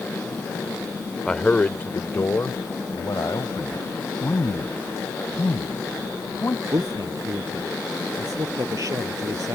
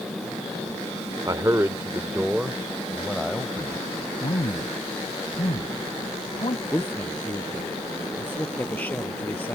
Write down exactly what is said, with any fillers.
I hurried to the door, and when I opened it, hmm, hmm, what's this one? This looked like a shed until he